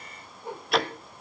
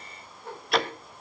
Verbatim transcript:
(no speech)